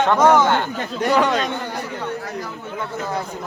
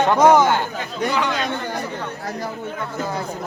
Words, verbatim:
সব